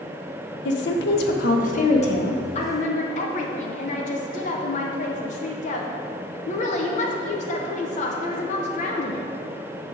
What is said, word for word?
His symphonies recall the fairy tale. I remembered everything, and I just stood up in my place and shrieked out, "Marilla, you mustn't use that pudding sauce. There is a mouse drowned in it."